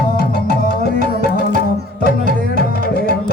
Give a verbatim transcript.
(no speech)